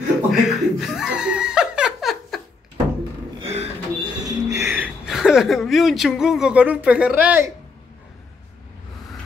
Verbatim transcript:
Vi un chungungo con un pejerrey.